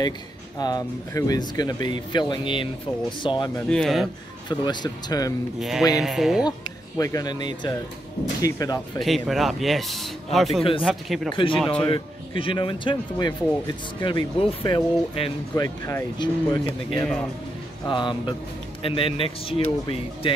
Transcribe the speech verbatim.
Um, who is going to be filling in for Simon yeah. for, for the rest of term yeah. three and four. We're going to need to keep it up for keep him. Keep it up, yes. Uh, Hopefully because, we'll have to keep it up tonight you know, too. Because, you know, in term three and four, it's going to be Will Ferrell and Greg Page mm, working together. Yeah. Um, but And then next year will be Dan